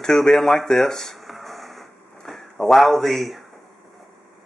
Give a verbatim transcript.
tube in like this. Allow the